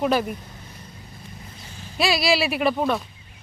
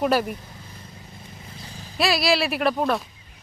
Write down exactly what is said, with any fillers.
पुढं बी हे गेले तिकडं पुढं